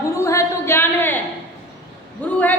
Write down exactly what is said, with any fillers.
गुरु है तो ज्ञान है, गुरु है